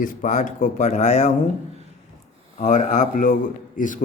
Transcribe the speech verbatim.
इस पाठ को पढ़ाया हूँ और आप लोग इसको